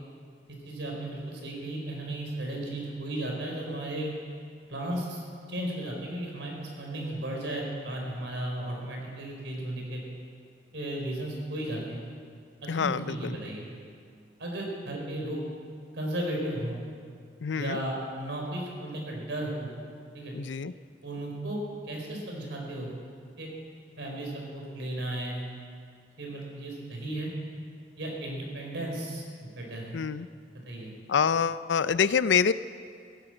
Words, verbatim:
ये चीज़ें आपने बिल्कुल सही कही, कहीं न कहीं सडन चेंज हो ही जाता है जब हमारे प्लान्स चेंज हो जाते हैं क्योंकि हमारे पास फंडिंग्स बढ़ जाए तो प्लान हमारा ऑटोमैटिकली चेंज होने के ए, रीज़न्स हो ही जाते हैं। अच्छा हाँ, मुझे ये बिल्कुल। बताइए, अगर घर पे लोग कंज़र्वेटिव हों या हुँ, नौकरी छोड़ने का डर हो, ठीक है? जी। उनको कैसे समझाते हो कि फैमिली सपोर्ट लेना है, कि मतलब ये सही है या इंडिपेंडेंस बेटर है? हुँ। बताइए। अ, देखिए मेरे